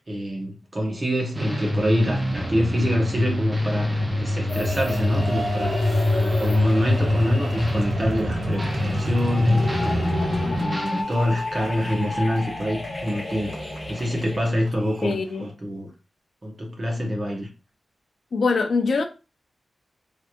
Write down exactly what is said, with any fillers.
Eh, coincides en que por ahí la la actividad física nos sirve como para desestresarse, ¿no? Como para, eh, por un momento, por lo menos, desconectar de las preocupaciones y y todas las cargas emocionales que por ahí uno tiene. No sé si te pasa esto a vos con Sí. con tu con tus clases de baile. Bueno, yo